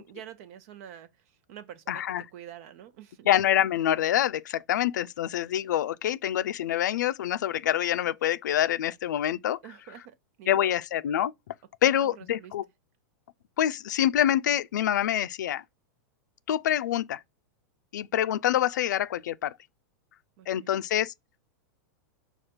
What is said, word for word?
Ya no tenías una una persona que Ajá. te cuidara, ¿no? Ya no era menor de edad, exactamente. Entonces digo: "Okey, tengo diecinueve años, una sobrecargo ya no me puede cuidar en este momento, Ni ¿qué voy a modo. hacer?", ¿no? Okey, ¿cómo Pero lo descu resolviste? pues, simplemente mi mamá me decía: "Tú pregunta, y preguntando vas a llegar a cualquier parte". Okey. Entonces